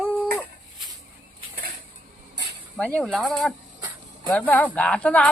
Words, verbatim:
મને એવું લાગે ઘરમાં ઘાસ ના